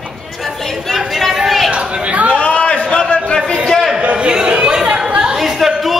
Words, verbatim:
Traffic. Traffic. No, it's not a traffic jam. It's the two